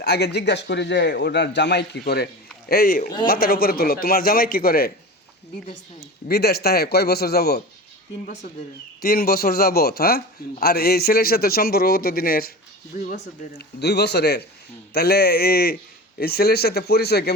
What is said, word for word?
আগে জিজ্ঞাসা করি যে ওনার জামাই কি করে। এই মাথার উপরে তোলো, তোমার জামাই কি করে? বিদেশ থাকে। বিদেশ থাকে। কয় বছর যাবত? তিন বছর ধরে। তিন বছর যাবত। হ্যাঁ, আর এই ছেলের সাথে সম্পর্ক কত দিনের? দুই বছর ধরে। দুই বছরের। তাহলে এই এই ছেলের সাথে পরিচয়